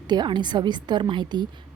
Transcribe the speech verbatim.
आणि सविस्तर माहिती